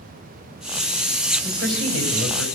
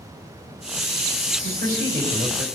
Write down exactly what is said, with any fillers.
He proceeded to look